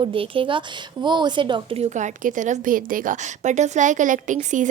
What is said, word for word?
देखेगा वो उसे डॉक्टर ह्यू कार्ट की तरफ भेज देगा। Butterfly collecting season